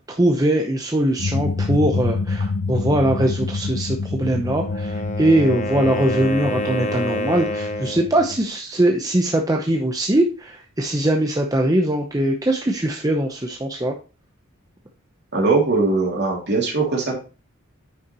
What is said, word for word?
trouver une solution pour, heu, pour voilà, résoudre ce ce problème-là et heu, voilà, revenir à ton état normal. Je sais pas si c'est si ça t'arrive aussi et si jamais ça t'arrive, donc heu, qu'est-ce que tu fais dans ce sens-là? Alors, heu, alors bien sûr que ça